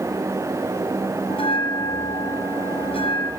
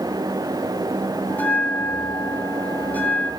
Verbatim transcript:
(no speech)